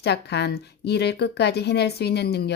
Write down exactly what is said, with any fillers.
시작한 일을 끝까지 해낼 수 있는 능력